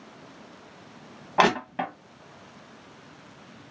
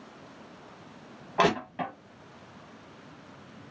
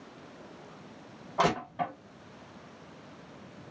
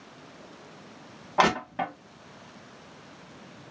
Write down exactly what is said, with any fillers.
(no speech)